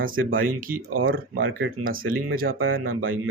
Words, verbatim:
यहाँ से बाइंग की और मार्केट ना सेलिंग में जा पाया ना बाइंग में